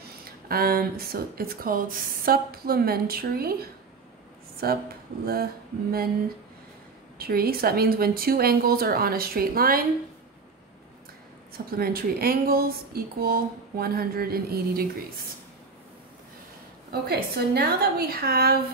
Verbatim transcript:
Um, so it's called supplementary. Supplementary. So that means when two angles are on a straight line, supplementary angles equal one hundred eighty degrees. Okay, so now that we have